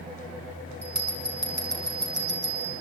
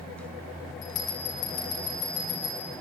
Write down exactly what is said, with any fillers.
(no speech)